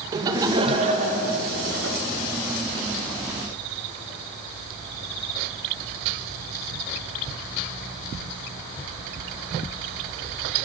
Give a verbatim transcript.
(no speech)